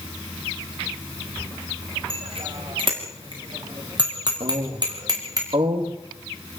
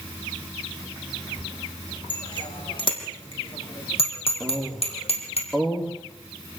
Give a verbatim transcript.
Oh, oh.